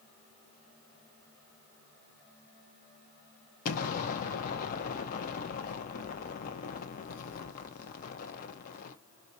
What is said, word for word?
(no speech)